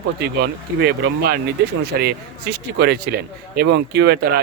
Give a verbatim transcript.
প্রতিগণ কীভাবে ব্রহ্মার নির্দেশ অনুসারে সৃষ্টি করেছিলেন এবং কীভাবে তারা